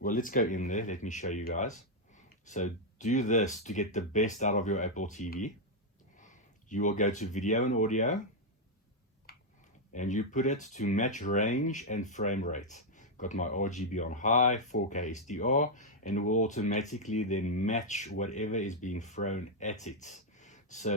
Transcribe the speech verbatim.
Well, let's go in there. Let me show you guys. So do this to get the best out of your Apple T V. You will go to video and audio, and you put it to match range and frame rate. Got my R G B on high, four K S D R, and it will automatically then match whatever is being thrown at it. So